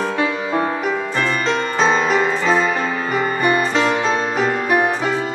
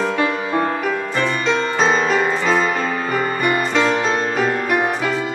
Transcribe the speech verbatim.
(no speech)